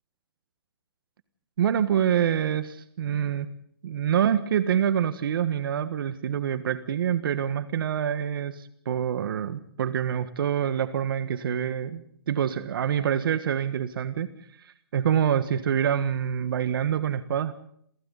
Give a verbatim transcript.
Bueno, pues mm, no es que tenga conocidos ni nada por el estilo que practiquen, pero más que nada es por porque me gustó la forma en que se ve, tipo, se- a mi parecer se ve interesante. Es como si estuvieran bailando con espadas.